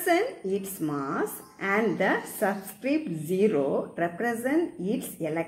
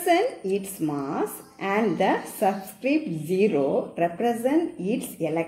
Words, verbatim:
its mass and the subscript zero represent its electron